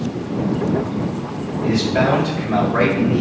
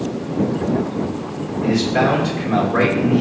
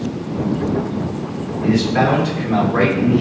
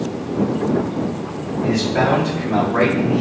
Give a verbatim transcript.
It is bound to come out right in the